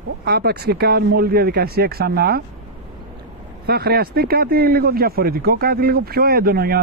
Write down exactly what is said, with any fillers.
άπαξ και κάνουμε όλη τη διαδικασία ξανά, θα χρειαστεί κάτι λίγο διαφορετικό, κάτι λίγο πιο έντονο για να